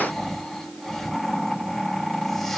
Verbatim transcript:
(no speech)